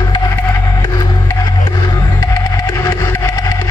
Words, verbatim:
(no speech)